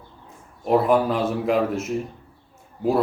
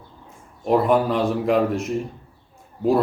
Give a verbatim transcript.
Orhan Nazım kardeşi,